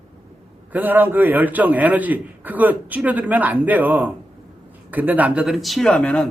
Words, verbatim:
그 사람 그 열정, 에너지 그거 줄여드리면 안 돼요. 근데 남자들은 치유하면은